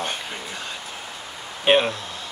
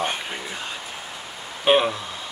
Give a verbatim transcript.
Yeah.